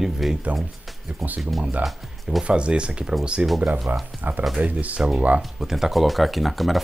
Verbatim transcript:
de ver, então eu consigo mandar. Eu vou fazer isso aqui para você, vou gravar através desse celular, vou tentar colocar aqui na câmera